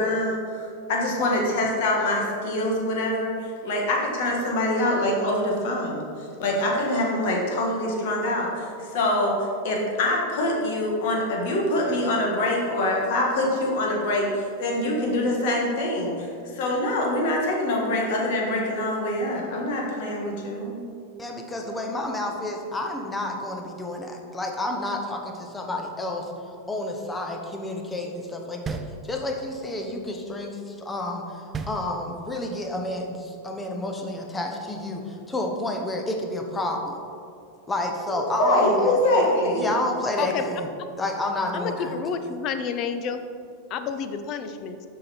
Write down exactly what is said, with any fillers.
I just want to test out my skills, whatever. Like, I could turn somebody out, like, over the phone. Like, I could have them, like, totally strung out. So, if I put you on, if you put me on a break, or if I put you on a break, then you can do the same thing. So, no, we're not taking no break other than breaking all the way up. I'm not playing with you. Yeah, because the way my mouth is, I'm not going to be doing that. Like, I'm not talking to somebody else on the side, communicating and stuff like that. Just like you said, you can string, um, um, really get a man, a man emotionally attached to you to a point where it could be a problem. Like, so I don't, yeah, I don't play that okay. game. Like, I'm not. I'm gonna keep it real with you, honey and angel. I believe in punishments.